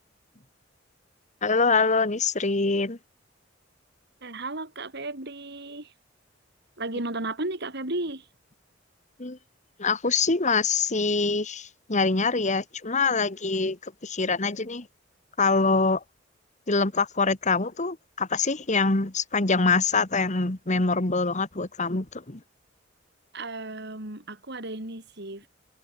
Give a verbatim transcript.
Halo halo Nisrin. Eh, halo Kak Febri. Lagi nonton apa nih Kak Febri? Hmm, Aku sih masih nyari-nyari ya, cuma lagi kepikiran aja nih. Kalau film favorit kamu tuh apa sih yang sepanjang masa atau yang memorable banget buat kamu tuh? Em, aku ada ini sih